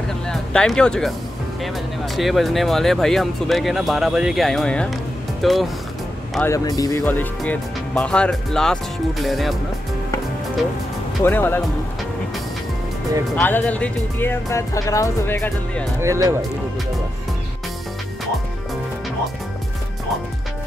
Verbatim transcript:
Time क्या हो चुका? छः बजने वाले छः बजने वाले भाई। हम सुबह के ना बारह बजे के आए हुए हैं, तो आज अपने डीवी कॉलेज के बाहर लास्ट शूट ले रहे हैं अपना, तो होने वाला कंप्लीट। आजा जल्दी चूतिए, मैं थक रहा हूँ सुबह का, जल्दी आना। ले भाई।